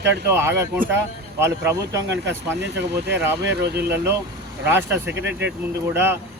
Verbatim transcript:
ఇక్కడితో ఆగకుండా వాళ్ళు ప్రభుత్వం కనుక స్పందించకపోతే రాబోయే రోజులలో రాష్ట్ర సెక్రటరియట్ ముందు కూడా